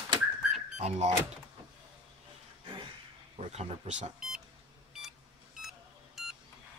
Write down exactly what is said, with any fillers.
unlocked, work one hundred percent.